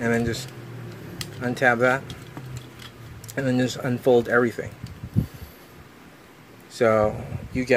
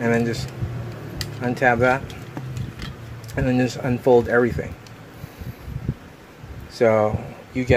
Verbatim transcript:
and then just untab that, and then just unfold everything. So you get